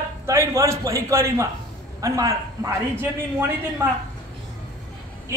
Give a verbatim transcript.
ત્રણ વર્ષ પછી કરી માં અને મારી જે મેં મોની હતી માં